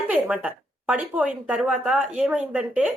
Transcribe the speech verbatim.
అనమాట. పడిపోయిన తర్వాత ఏమైందంటే